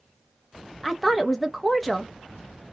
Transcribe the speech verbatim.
I thought it was the cordial.